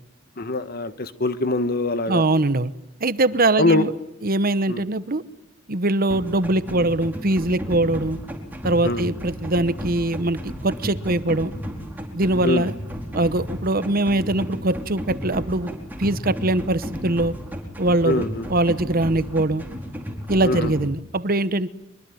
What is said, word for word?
హుహు. అంటే స్కూలుకి ముందు ఆ! అలాగా. అవునండి. అవును. అయితే ఇప్పుడు అలాగే అవును. ఏమైందంటే హ్మ్. అండి అప్పుడు వీళ్ళు డబ్బులెక్కువ అడగడం, ఫీజులెక్కువ అడగడం, తర్వాత ఈ హ్మ్. ప్రతిదానికి మనకి ఖర్చెక్కువైపోవడం. దీనివల్ల హ్మ్. అగో ఇప్పుడు మేమేదైనా ఇప్పుడు ఖర్చు పెట్టలే అప్పుడు ఫీజు కట్టలేని పరిస్థితుల్లో వాళ్ళు హ్మ్. హ్మ్. కాలేజీకి రానికపోవడం ఇలా హ్మ్. జరిగేదండి. అప్పుడేంటంటే